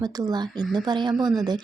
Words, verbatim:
വറഹ്മത്തുള്ളാഹി ഇന്ന് പറയാൻ പോകുന്നത്